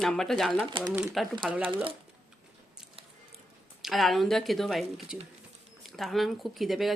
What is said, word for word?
নাম্বারটা জানলাম, তারপর মনটা একটু ভালো লাগলো। আর আনন্দে আর খেতেও পারিনি কিছু, তাহলে আমি খুব খিদে পেয়ে